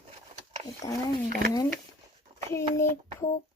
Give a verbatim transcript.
일단은 이거는 클리프